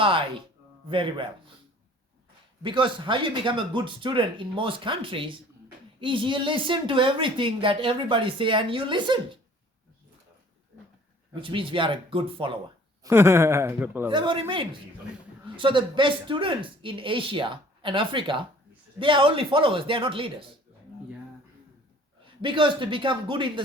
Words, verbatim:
I very well. Because how you become a good student in most countries is you listen to everything that everybody say and you listen. Which means we are a good follower. Good follower. That's what it means. So the best students in Asia and Africa, they are only followers, they are not leaders. Yeah. Because to become good in the